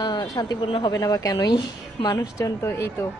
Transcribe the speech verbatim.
শান্তিপূর্ণ হবে না বা কেনই, মানুষজন তো এই তো